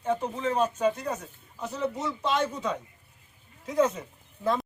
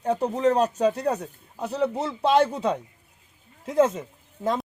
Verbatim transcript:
এত বুলের বাচ্চা, ঠিক আছে। আসলে বুল পায় কোথায়, ঠিক আছে।